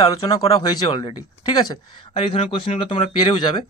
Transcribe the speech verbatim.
আলোচনা করা হয়েছে অলরেডি, ঠিক আছে। আর এই ধরনের কোশ্চেনগুলো তোমরা পেরেও যাবে।